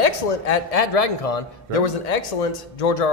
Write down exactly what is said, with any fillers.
excellent at, at DragonCon. Sure. There was an excellent George R.